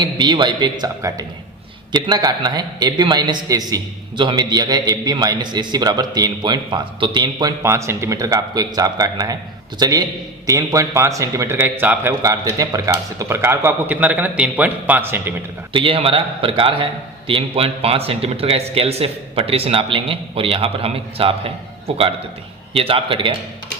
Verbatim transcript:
B Y पे एक चाप काटेंगे। कितना काटना है, ए बी माइनस ए सी जो हमें दिया गया ए बी माइनस ए सी बराबर तीन पॉइंट पाँच, तो तीन पॉइंट पाँच सेंटीमीटर का आपको एक चाप काटना है। तो चलिए तीन पॉइंट पाँच सेंटीमीटर का एक चाप है वो काट देते हैं प्रकार से। तो प्रकार को आपको कितना रखना है, तीन पॉइंट पाँच सेंटीमीटर का। तो ये हमारा प्रकार है, तीन पॉइंट पाँच सेंटीमीटर का स्केल से पटरी से नाप लेंगे और यहाँ पर हम एक चाप है वो काट देते हैं। ये चाप कट गया।